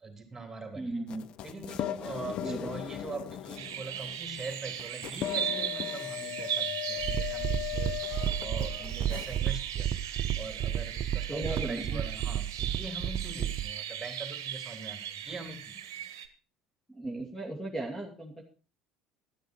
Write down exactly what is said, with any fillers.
अ, जितना हमारा हुँ, बने। हुँ, हुँ। लेकिन देखो अ, श बिल्कुल। ये जो आपने चीज़ बोला कंपनी शेयर प्राइस वाला, ये कैसे मतलब हमें पैसा देती है कि जैसे हमने इसमें अ, हमने पैसा इन्वेस्ट किया और अगर उसका स्टॉक का शेयर प्राइस में बढ़ा हाँ, तो ये हमें क्यों देती है? मतलब बैंक का तो ठीक है समझ में आता है, ये हमें क्यों देती है? नहीं, उसमें उसमें क्या है ना कम तक